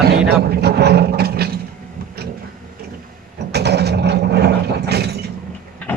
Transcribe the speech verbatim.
อันนี้นะครับ